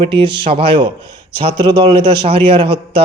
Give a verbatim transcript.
কমিটির সভায়ও ছাত্রদল নেতা শাহরিয়ার হত্যা